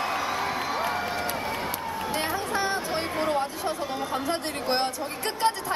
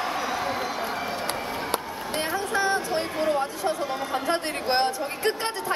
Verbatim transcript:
네, 항상 저희 보러 와주셔서 너무 감사드리고요. 저기 끝까지 다